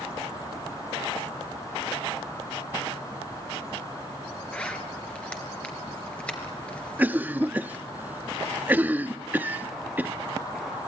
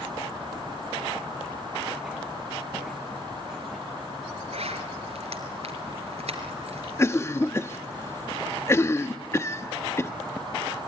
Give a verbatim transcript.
(no speech)